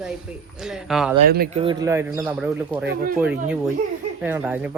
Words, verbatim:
അതായത് മിക്ക വീട്ടിലായിട്ടുണ്ട്. നമ്മുടെ വീട്ടിൽ കുറേയൊക്കെ കൊഴിഞ്ഞു പോയി. വേണ്ട അതിനിപ്പോൾ